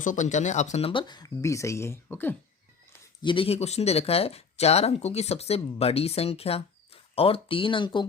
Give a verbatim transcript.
सौ पंचानवे option number B सही है। ओके, ये देखिए क्वेश्चन दे रखा है चार अंकों की सबसे बड़ी संख्या और तीन अंकों